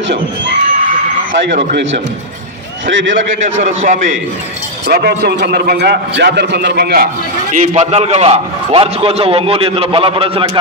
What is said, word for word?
సాయి గారు ఒక నిమిషం. శ్రీ నీలకంఠేశ్వర స్వామి రథోత్సవం సందర్భంగా జాతర సందర్భంగా ఈ పద్నాలుగవ వార్షికోత్సవ ఒంగోలు ఎద్దుల బల ప్రదర్శన